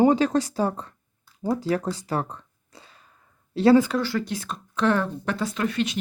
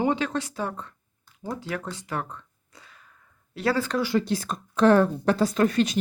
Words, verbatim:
Ну, от якось так. От якось так. Я не скажу, що якісь катастрофічні